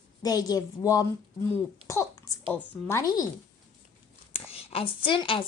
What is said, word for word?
they give one more pot of money. As soon as